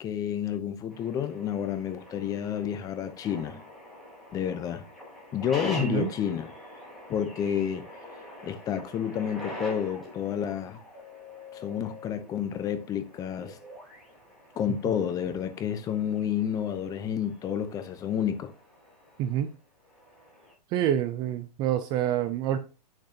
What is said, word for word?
que en algún futuro, ahora me gustaría viajar a China, de verdad. Yo elegiría Ujú. China, porque está absolutamente todo, toda la, son unos crack con réplicas, con todo, de verdad que son muy innovadores en todo lo que hacen, son únicos. Ujú. Sí, sí. No, o sea, ahor-